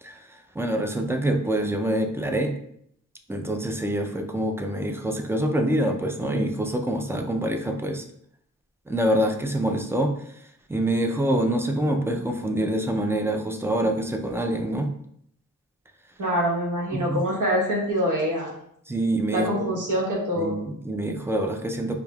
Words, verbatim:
Bueno, resulta que pues yo me declaré, entonces ella fue como que me dijo, se quedó sorprendida, pues, ¿no? Y justo como estaba con pareja, pues, la verdad es que se molestó y me dijo, no sé cómo me puedes confundir de esa manera justo ahora que estoy con alguien, ¿no? Claro, me imagino cómo se ha sentido ella, Sí, y me la dijo, confusión que tuvo. y y me dijo, la verdad es que siento